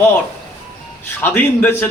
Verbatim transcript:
পর স্বাধীন দেশে